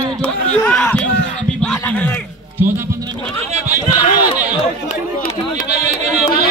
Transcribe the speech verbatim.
चौदह पंद्रह मिनट